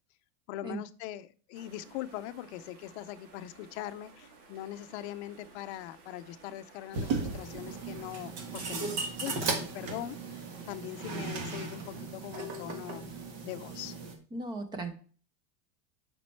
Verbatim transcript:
Por lo En menos te y discúlpame, porque sé que estás aquí para escucharme, no necesariamente para para yo estar descargando frustraciones que no porque no busco el perdón, también si me dices un poquito con el tono de voz. No, tran